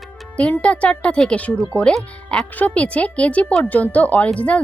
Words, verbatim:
তিনটা চারটা থেকে শুরু করে একশো পিছে কেজি পর্যন্ত অরিজিনাল